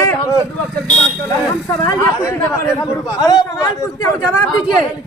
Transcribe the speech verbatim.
हम सवाल पूछते हैं, जवाब दीजिए।